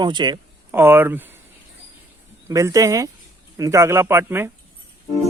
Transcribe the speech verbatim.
पहुंचे और मिलते हैं इनका अगला पार्ट में।